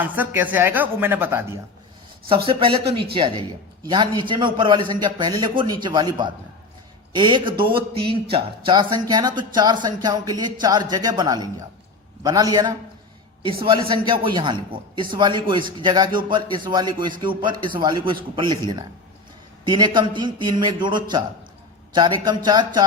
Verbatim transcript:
Answer कैसे आएगा वो मैंने बता दिया। सबसे पहले तो नीचे आ जाइए, यहां नीचे में ऊपर वाली संख्या पहले लिखो, नीचे वाली बाद में। एक दो तीन चार, चार संख्या है ना, तो चार संख्याओं के लिए चार जगह बना लेंगे आप। बना लिया ना। इस वाली संख्या को यहां लिखो, इस वाली को इस जगह के ऊपर, इस वाली को इसके ऊपर, इस वाली को इसके ऊपर लिख लेना है। तीन एक कम तीन, तीन में एक जोड़ो चार, चार एक कम चार, चार